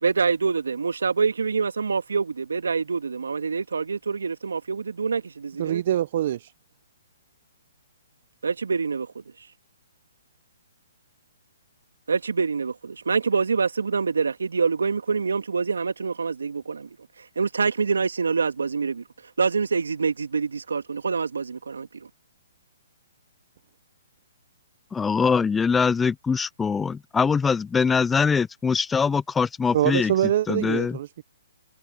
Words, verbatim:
به رای دو داده. مشتبایی که بگیم مثلا مافیا بوده به رای دو داده. محمد هیدری تارگت تو رو گرفته مافیا بوده دو نکشیده زیر. ریده به خودش. برای چی برینه به خودش؟ برای چی برینه به خودش؟ من که بازی بسته بودم به درخت. یه دیالوگایی می‌کنیم میام تو بازی همتون رو می‌خوام از دیگ بکنم بیرون. امروز تک میدین آی سینالو از بازی میره بیرون. لازم نیست اگزییت مگزییت بدی دیسکارد کنی. خودم از بازی می‌کنم بیرون. آقا یه لحظه گوش کن. ابوالفضل به نظرت مجتبی با کارت مافیا اگزییت داده؟